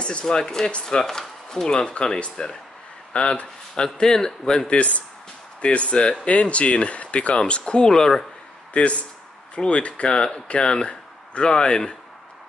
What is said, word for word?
This is like extra coolant canister, and and then when this this uh, engine becomes cooler, this fluid can can drain